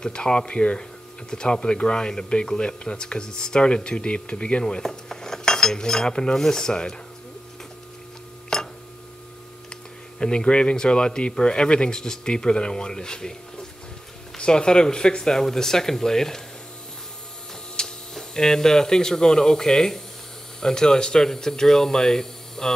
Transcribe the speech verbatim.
the top here, at the top of the grind, a big lip. That's because it started too deep to begin with. Same thing happened on this side. And the engravings are a lot deeper. Everything's just deeper than I wanted it to be. So I thought I would fix that with the second blade. And uh, things were going okay until I started to drill my